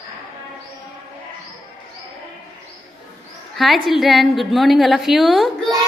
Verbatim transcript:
Hi children, good morning all of you.